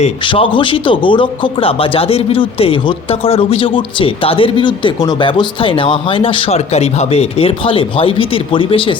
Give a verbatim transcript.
স্বঘোষিত গৌরক্ষকরা বা যাদের বিরুদ্ধে হত্যা করার অভিযোগ উঠছে তাদের বিরুদ্ধে কোনো ব্যবস্থাই নেওয়া হয় না সরকারিভাবে। এর ফলে ভয়ভীতির পরিবেশে